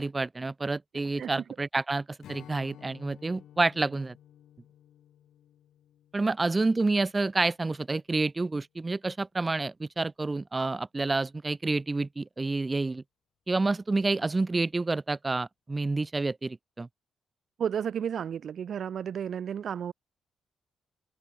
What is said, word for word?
पडते आणि मग परत ते चार कपडे टाकणार कसं तरी घाईत आणि मग ते वाट लागून जाते. पण मग अजून तुम्ही असं काय सांगू शकता, की क्रिएटिव्ह गोष्टी म्हणजे कशाप्रमाणे विचार करून अ, आपल्याला अजून काही क्रिएटिव्हिटी ये येईल किंवा मग असं तुम्ही काही अजून क्रिएटिव्ह करता का मेहंदीच्या व्यतिरिक्त? हो, जसं की मी सांगितलं, की घरामध्ये दैनंदिन कामं